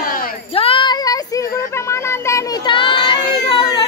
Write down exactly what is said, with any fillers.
জয় জয় শ্রী গুরু প্রেমানন্দে নিতাই।